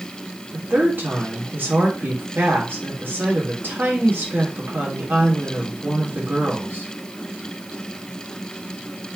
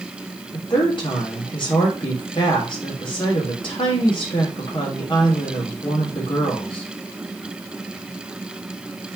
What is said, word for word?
The third time, his heart beat fast at the sight of a tiny speck upon the eyelid of one of the girls.